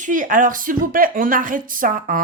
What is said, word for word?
suis. Alors, s'il vous plaît, on arrête ça, hein.